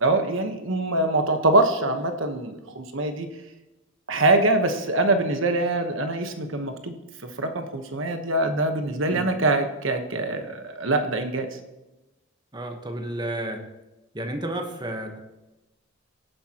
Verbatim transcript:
آه، يعني ما ما تعتبرش عامةً خمسمية دي حاجة، بس أنا بالنسبة لي هي أنا اسمي كان مكتوب ف في رقم خمسمية ده ده بالنسبة لي أنا إمم. ك ك ك لأ، ده إنجاز. آه، طب ال يعني أنت بقى في